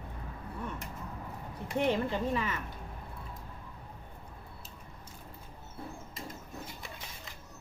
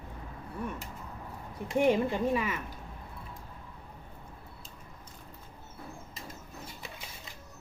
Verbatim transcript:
อืมสิเท่มันก็มีน้ำ